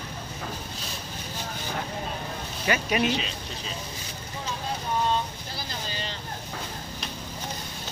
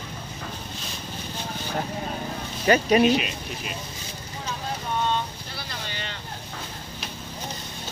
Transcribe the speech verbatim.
给给你，谢谢谢谢。